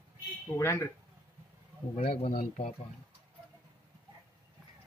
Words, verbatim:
उघड्यान रे उघड्याक बनाल पाप